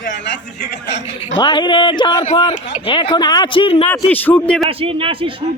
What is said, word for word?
বাইরে যাওয়ার পর এখন আছির নাতি শুট দেবে, আছির নাতি শুট